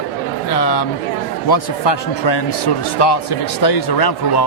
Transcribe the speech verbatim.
Um, once a fashion trend sort of starts, if it stays around for a while,